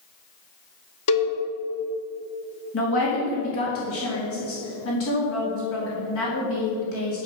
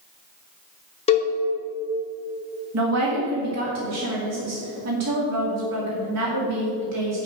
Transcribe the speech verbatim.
No wagon could be got to the Shire Missus until the road was broken, and that would be a day's